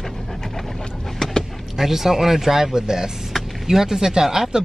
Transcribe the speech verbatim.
I just don't want to drive with this. You have to sit down. I have to